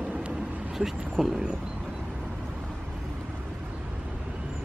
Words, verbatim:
そしてこのように